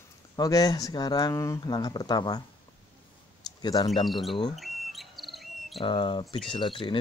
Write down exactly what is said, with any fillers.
Oke, sekarang langkah pertama kita rendam dulu uh, biji seledri ini